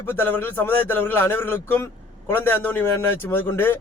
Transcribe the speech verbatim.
தலைவர்கள், சமுதாய தலைவர்கள் அனைவர்களுக்கும் குழந்தை அந்தோணி மீனாட்சி முதற்கொண்டு